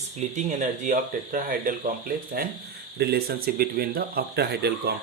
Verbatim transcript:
splitting energy of tetrahedral complex and relationship between the octahedral complex.